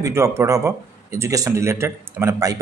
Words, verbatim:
video upload हम education related मैंने पाई